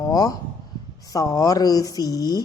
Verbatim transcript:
สอฤๅษี